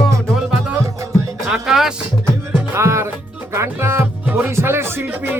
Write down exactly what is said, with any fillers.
ঢোল বাদক আকাশ, আর গানটা বরিশালের শিল্পী